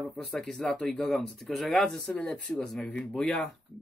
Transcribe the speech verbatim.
po prostu takie zlato i gorąco, tylko że radzę sobie lepszy rozmiar wziąć, bo ja